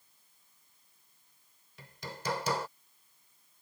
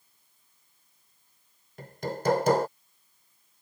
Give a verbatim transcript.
(no speech)